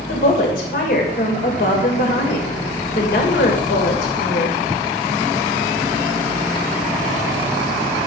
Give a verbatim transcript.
The bullets fired from above and behind. The number of bullets fired